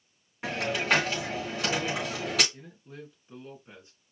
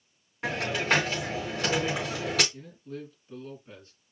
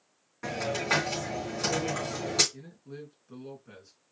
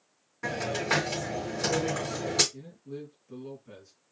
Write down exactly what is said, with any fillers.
In it lived the Lopez,